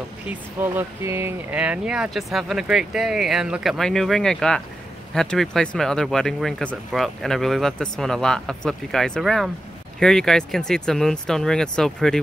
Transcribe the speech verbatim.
Peaceful looking, and yeah, just having a great day. And look at my new ring I got. I had to replace my other wedding ring because it broke, and I really love this one a lot. I'll flip you guys around. Here you guys can see it's a moonstone ring. It's so pretty.